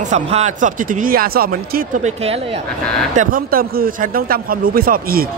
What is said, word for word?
สัมภาษณ์สอบจิตวิทยาสอบเหมือนที่เธอไปแคสเลยอ่ะแต่เพิ่มเติมคือฉันต้องจำความรู้ไปสอบอีก